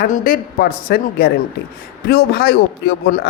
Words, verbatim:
Hundred percent guarantee. প্রিয় ভাই ও প্রিয় বোন,